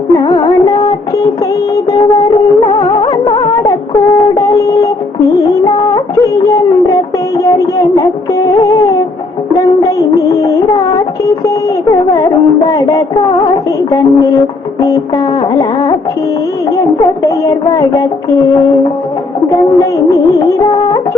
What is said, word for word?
நானாட்சி செய்து வரும் நான் மாடக்கூடலிலே மீனாட்சி என்ற பெயர் எனக்கு. கங்கை நீராட்சி செய்து வரும் வடகாசி தன்னில் விசாலாட்சி என்ற பெயர் வழக்கு. கங்கை நீராட்சி